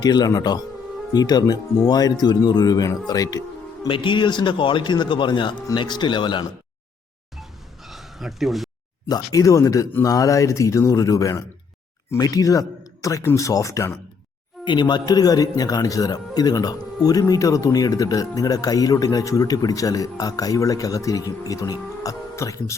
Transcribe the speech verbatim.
മെറ്റീരിയലാണ് കേട്ടോ. മീറ്ററിന് മൂവായിരത്തി ഒരുന്നൂറ് രൂപയാണ് റേറ്റ്. മെറ്റീരിയൽസിൻ്റെ ക്വാളിറ്റി എന്നൊക്കെ പറഞ്ഞാൽ നെക്സ്റ്റ് ലെവലാണ്. അടിപൊളി. ഇതാ ഇത് വന്നിട്ട് നാലായിരത്തി ഇരുന്നൂറ് രൂപയാണ്. മെറ്റീരിയൽ അത്രയ്ക്കും സോഫ്റ്റാണ്. ഇനി മറ്റൊരു കാര്യം ഞാൻ കാണിച്ചു തരാം. ഇത് കണ്ടോ, ഒരു മീറ്റർ തുണി എടുത്തിട്ട് നിങ്ങളുടെ കയ്യിലോട്ട് ഇങ്ങനെ ചുരുട്ടി പിടിച്ചാൽ ആ കൈവെള്ളയ്ക്കകത്തിരിക്കും ഈ തുണി. അത്രയ്ക്കും